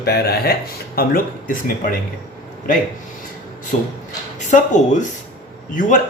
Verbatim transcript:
Para है हम लोग इसमें पढ़ेंगे, right. So suppose you are